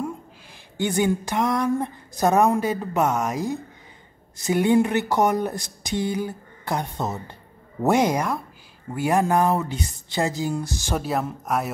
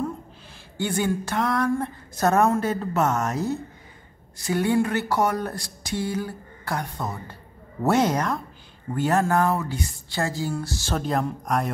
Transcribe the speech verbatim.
is in turn surrounded by cylindrical steel cathode, where we are now discharging sodium ion